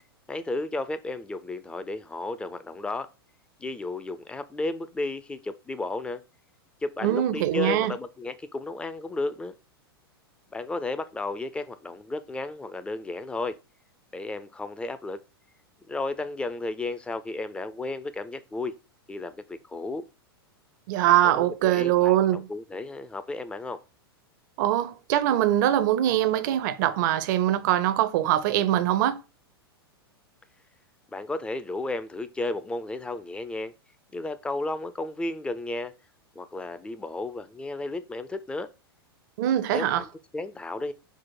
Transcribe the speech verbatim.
Hãy thử cho phép em dùng điện thoại để hỗ trợ hoạt động đó. Ví dụ dùng app đếm bước đi khi chụp đi bộ nè, chụp ảnh lúc Ừm, đi hiểu chơi hoặc nha. là bật nhạc khi cùng nấu ăn cũng được nữa. Bạn có thể bắt đầu với các hoạt động rất ngắn hoặc là đơn giản thôi, để em không thấy áp lực. Rồi tăng dần thời gian sau khi em đã quen với cảm giác vui khi làm các việc cũ. Bạn có Yeah, muốn mình OK gợi ý vài hoạt động luôn. cụ thể hợp với em bạn không? Ồ, chắc là mình rất là muốn nghe mấy cái hoạt động mà xem nó coi nó có phù hợp với em mình hông á. Bạn có thể rủ em thử chơi một môn thể thao nhẹ nhàng như là cầu lông ở công viên gần nhà, hoặc là đi bộ và nghe playlist mà em thích nữa. Ừm, thế Nếu mà hả? em thích sáng tạo đi,